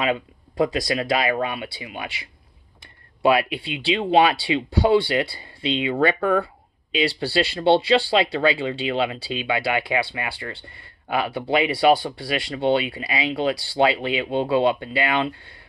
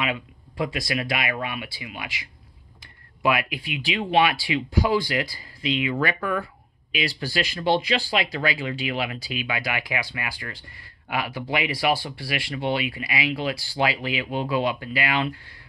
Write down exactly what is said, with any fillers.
want to put this in a diorama too much. But if you do want to pose it, the Ripper is positionable just like the regular D eleven T by Die-Cast Masters. Uh, the blade is also positionable. You can angle it slightly. It will go up and down.